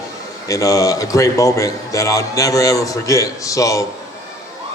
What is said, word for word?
in a, a great moment that I'll never ever forget. So